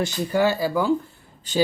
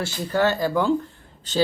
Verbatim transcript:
শিখায় এবং সে